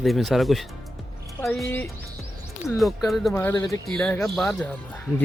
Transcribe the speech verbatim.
ਦੇਵੇਂ ਸਾਰਾ ਕੁਝ ਭਾਈ ਲੋਕਾਂ ਦੇ ਦਿਮਾਗ ਦੇ ਵਿੱਚ ਕੀੜਾ ਹੈਗਾ ਬਾਹਰ ਜਾਣ ਦਾ।